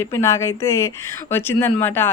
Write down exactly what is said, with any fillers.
చెప్పి నాకైతే వచ్చిందనమాట.